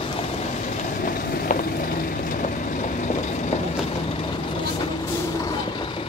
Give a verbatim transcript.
(no speech)